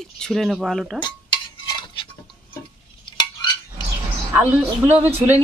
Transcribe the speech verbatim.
ছুলে নেবো আলুটা। আলুগুলো আমি ছুলে